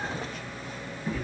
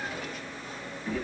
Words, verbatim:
(no speech)